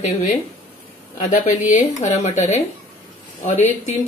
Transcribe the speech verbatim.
हुए आधा पे लिए हरा मटर है और ये तीन